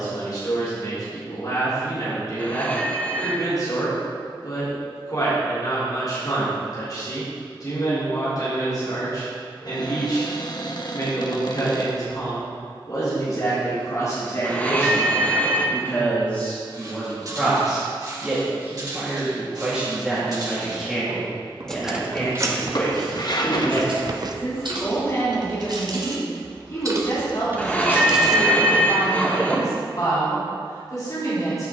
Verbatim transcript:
funny stories and makes people laugh. You never do that. You're a good sort, but quiet and not much fun, don't you see? Two men walked under the arch, and each made a little cut in his palm. Wasn't exactly a cross-examination, because he wasn't cross. Yet he fired questions at me like a cannon, and I answered quick. What do you think? Since the old man had given them teeth, he would just help them to learn to find things. Bob, the survey men